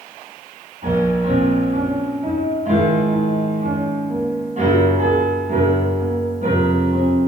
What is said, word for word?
(no speech)